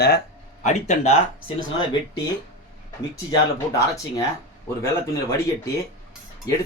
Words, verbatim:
அடித்தண்டா சின்ன சின்னதாக வெட்டி மிக்சி ஜாரில் போட்டு அரைச்சிங்க, ஒரு வெள்ளை துணியில் வடிகட்டி எடுத்து